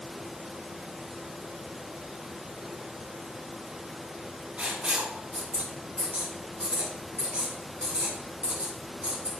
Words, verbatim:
(no speech)